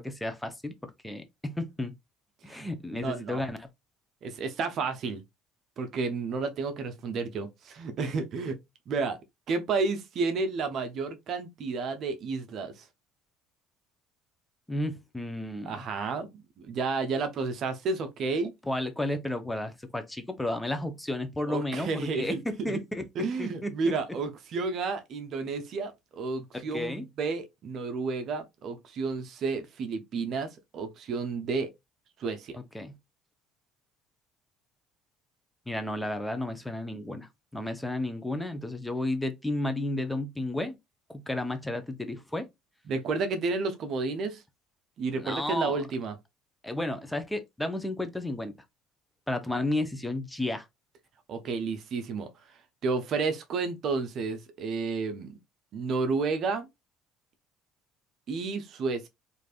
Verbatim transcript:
que sea fácil porque No, necesito no. ganar. Es, está fácil, porque no la tengo que responder yo. Vea, ¿qué país tiene la mayor cantidad de islas? Ujú. Ajá, ¿ya, ya la procesaste? Ok. ¿Cuál, cuál es? Pero cuál, cuál chico, pero dame las opciones por lo Ok. menos, porque. Mira, opción A, Indonesia. Opción Ok. B, Noruega. Opción C, Filipinas. Opción D, Suecia. Ok. Mira, no, la verdad no me suena ninguna. No me suena ninguna. Entonces yo voy de Team Marín de Don Pingüe. Cucaramachara fue. Recuerda que tienes los comodines y recuerda que es la No. última. Eh, bueno, ¿sabes qué? Dame un cincuenta-cincuenta para tomar mi decisión ya. Ok, listísimo. Te ofrezco entonces eh, Noruega y Suecia.